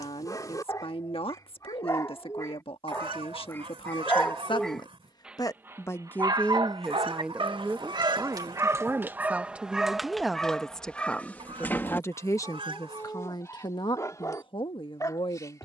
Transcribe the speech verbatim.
done is by not springing disagreeable obligations upon a child suddenly, but by giving his mind a little time to form itself to the idea of what is to come. But agitations of this kind cannot be wholly avoided.